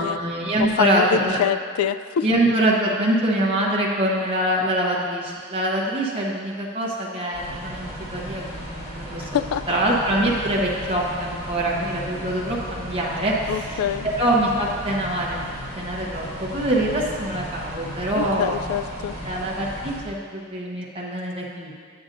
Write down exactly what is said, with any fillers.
Io Non fai ancora le ricette. io ancora tormento mia madre con la la lavatrice. La lavatrice è l'unica cosa che mi fa antipatia in questo tra l'altro la mia è pure vecchiotta ancora, quindi la do la dovrò cambiare, Okay. però mi fa penare, mi fa penare troppo. Poi per il resto me la cavo, Okay, però, certo. la lavatrice è proprio il mio tallone d'Achille.